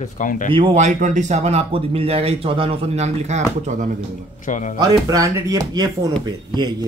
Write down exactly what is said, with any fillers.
Discount है। Vivo Y twenty seven आपको मिल जाएगा, ये चौदह नौ सौ निन्यानवे लिखा है, आपको चौदह में दे दूंगा। और ये ब्रांडेड ये ये फोनों पे ये ये